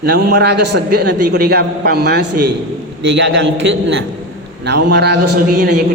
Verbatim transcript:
Namun maraga sagga na ti ko diga pamasi digagang ke na. Namun maraga sugi na